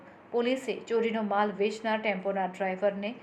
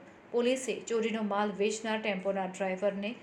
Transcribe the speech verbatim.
પોલીસે ચોરીનો માલ વેચનાર ટેમ્પોના ડ્રાઈવરને